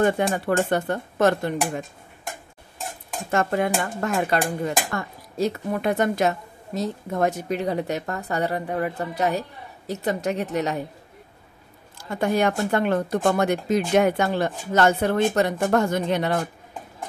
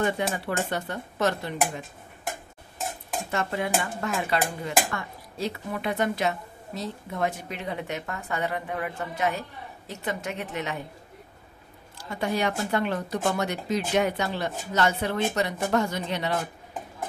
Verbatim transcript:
तर त्यांना थोडंसं असं परतून घेऊयात. आता आपण यांना बाहेर काढून घेऊयात. पहा, एक मोठा चमचा मी गव्हाचे पीठ घालत आहे. पहा, साधारणतः एवढा चमचा आहे, एक चमचा घेतलेला आहे. आता हे आपण चांगलं तुपामध्ये पीठ जे आहे चांगलं लालसर होईपर्यंत भाजून घेणार आहोत.